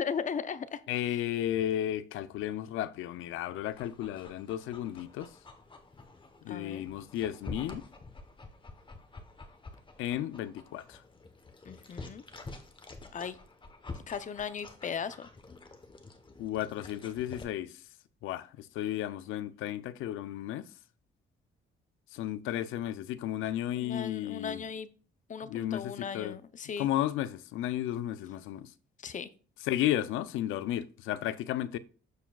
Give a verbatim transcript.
Eh, calculemos rápido. Mira, abro la calculadora en dos segunditos. A ver. Dividimos diez mil en veinticuatro. Ujú. Ay, casi un año y pedazo. Cuatrocientos dieciséis. Buah, esto dividámoslo en treinta que dura un mes. Son trece meses, sí, como un año Un año, un año y... y uno Y un punto uno mesecito. de- año. Sí, Como dos meses, un año y dos meses más o menos. sí. Seguidos, ¿no? Sin dormir. O sea, prácticamente